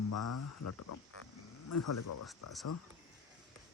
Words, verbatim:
लटरम्मै फलेको अवस्था छ।